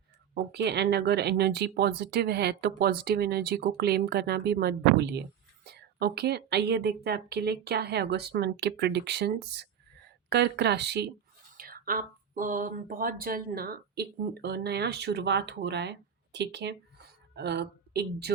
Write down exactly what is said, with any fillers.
Okay, and अगर energy positive है तो पॉजिटिव एनर्जी को क्लेम करना भी मत भूलिए। ओके, आइए देखते हैं आपके लिए क्या है अगस्त मंथ के प्रेडिक्शंस। कर्क राशि, आप अ, बहुत जल्द ना एक न- नया शुरुआत हो रहा है, ठीक है। अ, एक